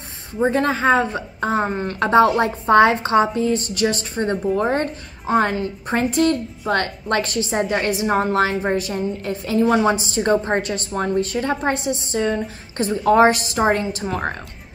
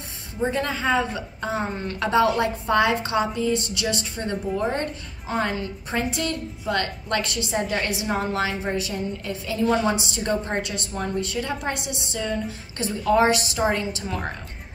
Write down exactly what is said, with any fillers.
we're gonna have um, about like five copies just for the board on printed, but like she said, there is an online version. If anyone wants to go purchase one, we should have prices soon because we are starting tomorrow.